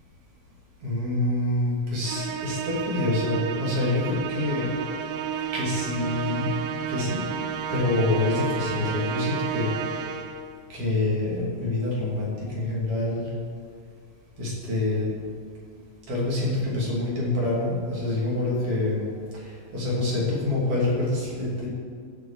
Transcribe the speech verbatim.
Mm, pues está curioso. O sea, yo creo que, que sí, que sí, pero es difícil. O sea, yo siento que, que mi vida romántica en general, este, tal vez siento que empezó muy temprano. O sea, yo me acuerdo que, o sea, no sé, tú como cuál recuerdas de ti.